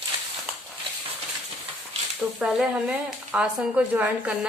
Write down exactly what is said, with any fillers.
तो पहले हमें आसन को ज्वाइंट करना